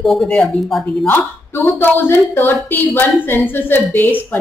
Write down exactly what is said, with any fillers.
போகுது அப்படின்னு பாத்தீங்கன்னா two thousand thirty-one சென்சஸை பேஸ்